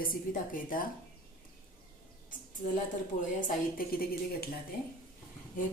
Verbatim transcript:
Recipe दाखयता. चला तर पळोवया साहित्य कितें कितें घेतला ते.